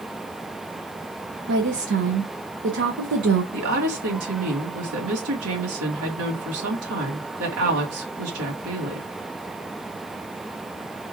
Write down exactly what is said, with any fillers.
By this time, the top of the dome... The oddest thing to me was that Mister Jameson had known for some time that Alex was Jack Bailey.